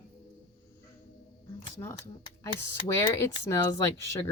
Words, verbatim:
Smell some. I swear it smells like sugar.